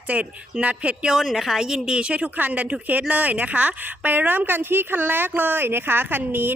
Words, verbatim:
เจ็ดนัดเพชรยนต์นะคะยินดีช่วยทุกคันดันทุกเคสเลยนะคะไปเริ่มกันที่คันแรกเลยนะคะคันนี้